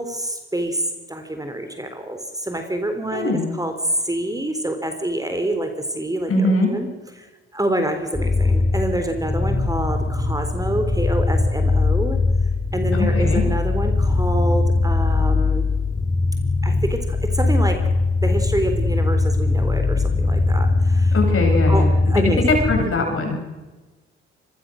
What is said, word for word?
space documentary channels. So my favorite one is Mm. called See, so S E A, like the sea, like the Mhm. ocean. Oh my god, he's amazing. And then there's another one called Cosmo, K O S M O, and then there is Okay. another one called, um, I think it's it's something like The History of the Universe as We Know It or something like that. Okay, yeah, Oh, I think I've amazing. heard of that one.